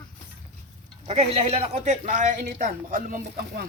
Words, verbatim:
Okay, hila-hila na konti, mainitan, baka lumambot ang kuwang.